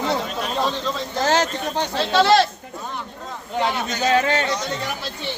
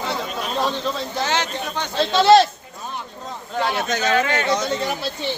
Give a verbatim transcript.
तिकडे